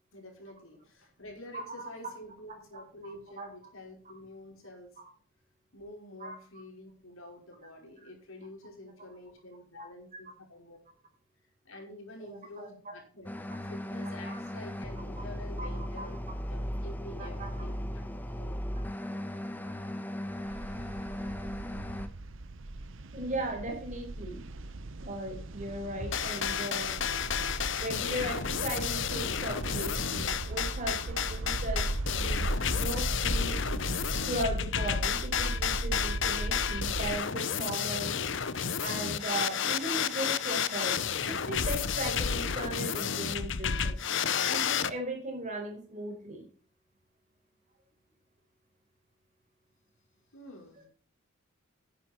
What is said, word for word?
Yeah, definitely. Regular exercise improves circulation, which help immune cells move more freely throughout the body. It reduces inflammation, balances hormones, and even improves blood health. Fitness acts like an internal maintenance system, keeping everything running smoothly. Yeah, definitely. Uh, you're right. And uh, regular exercise improves circulation, which helps immune cells move more freely throughout the body. It reduces inflammation, balances hormones, and uh, even improves your health. Fitness acts like an internal maintenance system, keeping everything running smoothly. Hmm.